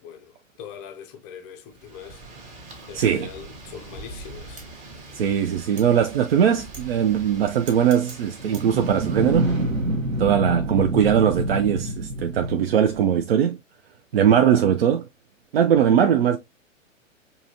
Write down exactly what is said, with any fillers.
Bueno, todas las de superhéroes últimas en sí. general son malísimas. Sí, sí, sí. No, las, las primeras eh, bastante buenas, este, incluso para su género. Toda la, como el cuidado en los detalles, este, tanto visuales como de historia. De Marvel sobre todo. Más bueno, de Marvel más